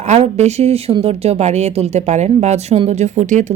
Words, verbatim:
আরও বেশি সৌন্দর্য বাড়িয়ে তুলতে পারেন বা সৌন্দর্য ফুটিয়ে